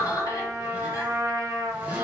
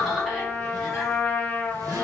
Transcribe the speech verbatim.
(no speech)